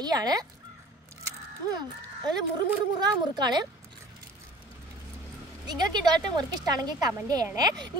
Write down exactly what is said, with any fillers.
ാണ് മുറുമുറുമുറ മുറുക്കാണ്. നിങ്ങൾക്ക് ഇതുപോലത്തെ മുറുക്ക് ഇഷ്ടമാണെങ്കിൽ കമൻറ്റ് ചെയ്യണേ.